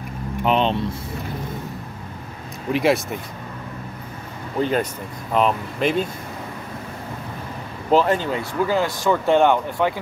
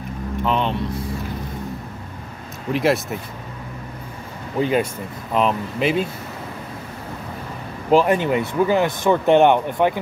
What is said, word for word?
Um, what do you guys think? What do you guys think? Um, maybe? Well, anyways, we're going to sort that out. If I can